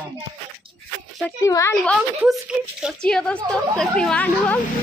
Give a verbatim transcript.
शक्तिमान बम फुसकी सोचिए दोस्तों, शक्तिमान बम।